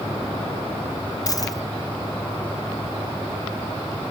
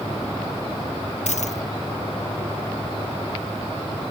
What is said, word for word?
(no speech)